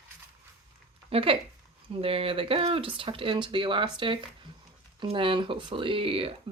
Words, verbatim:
Okay, there they go, just tucked into the elastic. And then hopefully